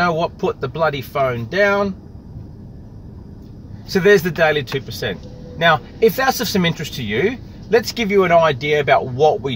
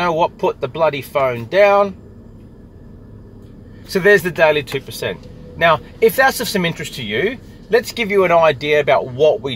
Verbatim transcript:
know what, put the bloody phone down. So there's the daily two percent. Now, if that's of some interest to you, let's give you an idea about what we